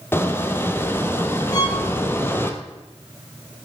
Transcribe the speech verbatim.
(no speech)